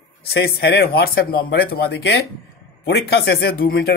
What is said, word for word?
সেই স্যারের হোয়াটসঅ্যাপ নম্বরে তোমাদেরকে পরীক্ষা শেষে দু মিনিটের